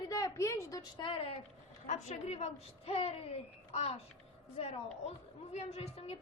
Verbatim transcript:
Daje pięć do czterech, a przegrywał cztery aż zero. Mówiłem, że jestem nie